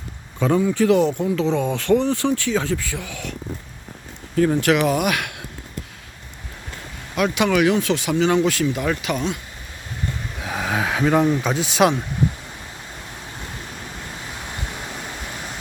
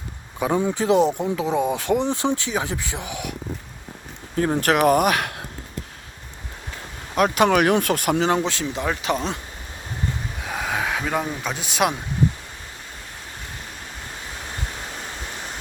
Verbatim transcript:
걸음 기도 공덕으로 소원 성취하십시오. 여기는 제가 알탕을 연속 삼 년 한 곳입니다. 알탕 함이랑 가지산